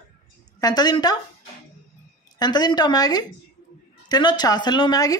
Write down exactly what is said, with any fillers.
ఎంత తింటావు ఎంత తింటావు మ్యాగీ తినొచ్చా అసలు నువ్వు మ్యాగీ